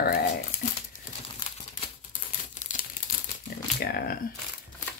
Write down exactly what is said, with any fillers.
All right. Here we go.